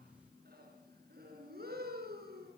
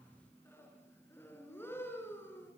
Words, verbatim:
(no speech)